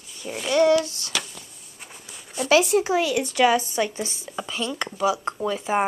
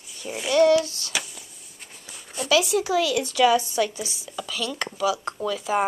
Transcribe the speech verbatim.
here it is. It basically is just like this, a pink book with, um,